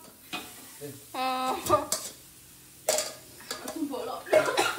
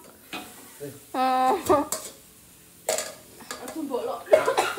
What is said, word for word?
Không vỡ lộn.